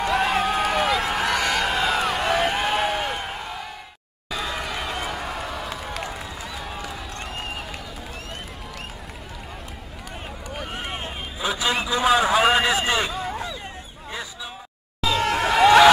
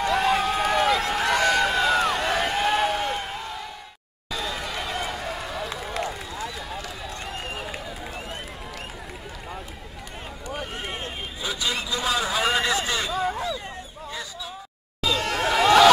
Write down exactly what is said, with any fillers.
Sachin Kumar Howrah district